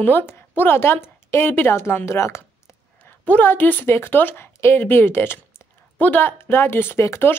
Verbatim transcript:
Bunu burada L bir adlandıraq. Bu radius vektor L bir'dir. Bu da radius vektor